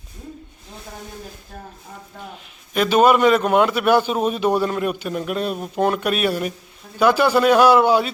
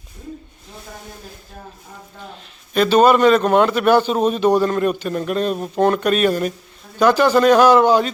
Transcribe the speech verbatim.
ਇਦੋਂ ਬਾਅਦ ਮੇਰੇ ਗੁਆਂਢ 'ਚ ਵਿਆਹ ਸ਼ੁਰੂ ਹੋ ਜੂ, ਦੋ ਦਿਨ ਮੇਰੇ ਉੱਥੇ ਲੰਘਣਗੇ, ਫੋਨ ਕਰੀ ਜਾਂਦੇ ਨੇ ਚਾਚਾ ਸੁਨੇਹਾ ਆ ਜੀ